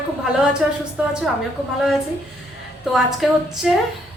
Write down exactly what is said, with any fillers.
খুব ভালো আছো আর সুস্থ আছো, আমিও খুব ভালো আছি। তো আজকে হচ্ছে